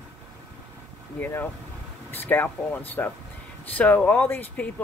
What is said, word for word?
you know, scalpel and stuff. So all these people